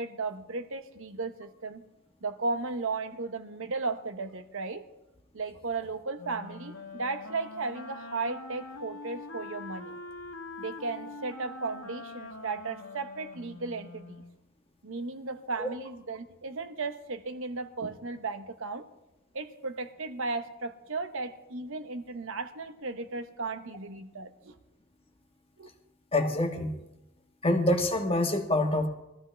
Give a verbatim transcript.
the British legal system, the common law into the middle of the desert, right? Like for a local family, that's like having a high tech fortress for your money. They can set up foundations that are separate legal entities, meaning the family's wealth isn't just sitting in the personal bank account, it's protected by a structure that even international creditors can't easily touch. Exactly. And that's a massive part of